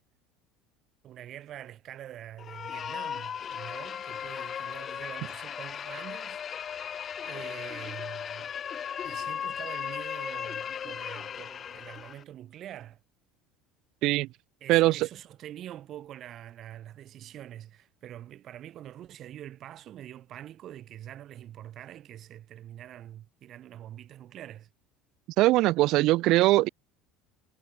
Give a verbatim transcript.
una guerra a la escala de, de Vietnam, ¿no? Que puede, que no lleva no sé cuántos años. eh, y siempre estaba el miedo por el, por el armamento nuclear. Sí, Es- pero se- Eso sostenía un poco la- la- las decisiones. Pero me- para mí cuando Rusia dio el paso me dio pánico de que ya no les importara y que se terminaran tirando unas bombitas nucleares. ¿sabes una cosa? Yo creo